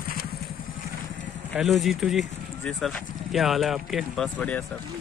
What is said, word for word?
Hello Jitu जी। जी sir, क्या हाल है आपके? बस बढ़िया सर।